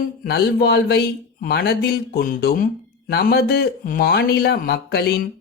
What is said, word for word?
நல்வாழ்வை மனதில் கொண்டும் நமது மாநில மக்களின்